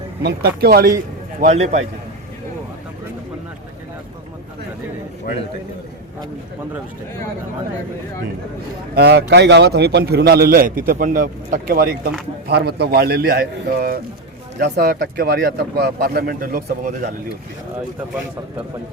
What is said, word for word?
मग टक्केवारी वाढली पाहिजे. हो, आतापर्यंत पन्नास टक्क्याच्या आसपास मतदान झाले, वाढेल टक्के पंधरा वीस टक्के. काही गावात आम्ही पण फिरून आलेलो आहे, तिथे पण टक्केवारी एकदम फार मतलब वाढलेली आहे. जास्त टक्केवारी आता पार्लमेंट लोकसभेमध्ये झालेली होती. इथं पण सत्तर